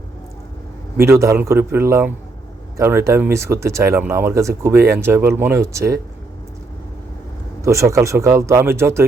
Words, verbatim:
Video ধারণ করে ফেললাম, কারণ এটা আমি মিস করতে চাইলাম না। আমার কাছে খুবই এনজয়েবল মনে হচ্ছে। তো সকাল সকাল তো আমি যত